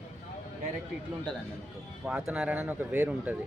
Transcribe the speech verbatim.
Direct ఇట్లా ఉంటుందండి మీకు వాతనారాయణ అని ఒక వేరు ఉంటుంది.